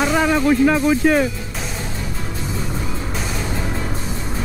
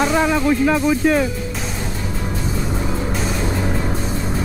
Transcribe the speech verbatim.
कर रहा ना कुछ ना कुछ।